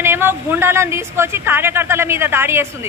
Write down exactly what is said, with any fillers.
ఏమో గుండాలను తీసుకొచ్చి కార్యకర్తల మీద దాడి చేస్తుంది.